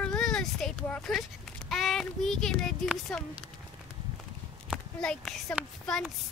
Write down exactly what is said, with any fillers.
real estate workers, and we gonna do some like some fun stuff.